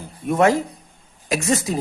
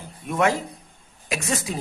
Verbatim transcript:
ui exist in